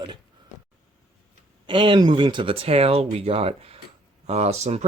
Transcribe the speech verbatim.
And moving to the tail, we got uh, some